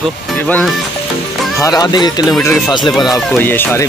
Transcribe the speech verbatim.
तकरीबन हर आधे किलोमीटर के फासले पर आपको ये इशारे